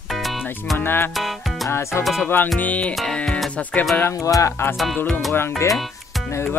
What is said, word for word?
naikimana sobo sobo angni subscriber lang wa asam dulu orang de